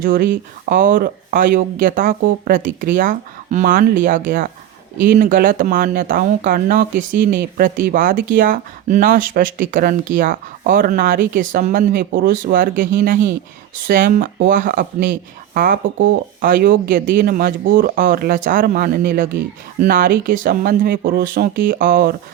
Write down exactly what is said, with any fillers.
जोरी और अयोग्यता को प्रतिक्रिया मान लिया गया। इन गलत मान्यताओं का न किसी ने प्रतिवाद किया, न स्पष्टीकरण किया और नारी के संबंध में पुरुष वर्ग ही नहीं, स्वयं वह अपने आप को अयोग्य, दीन, मजबूर और लाचार मानने लगी। नारी के संबंध में पुरुषों की और